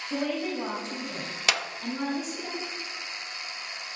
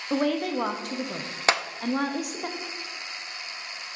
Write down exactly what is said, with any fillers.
Away they walked to the boat, and while Isabella